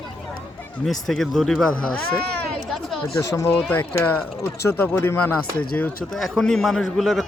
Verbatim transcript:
নিচ থেকে দড়ি বাঁধা আছে। এটা সম্ভবত একটা উচ্চতা পরিমাণ আছে, যে উচ্চতা এখনই মানুষগুলোর